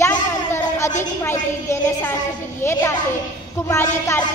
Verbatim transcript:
यानंतर अधिक माहिती देण्यासाठी येत आहे कुमारी